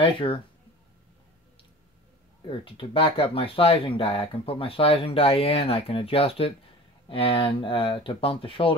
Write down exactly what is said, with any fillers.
measure, or to, to back up my sizing die. I can put my sizing die in, I can adjust it, and uh, to bump the shoulder